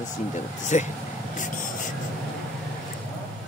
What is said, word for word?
死んでるって